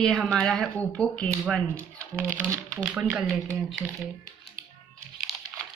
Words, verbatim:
ये हमारा है ओप्पो के वन, इसको हम ओपन कर लेते हैं अच्छे से।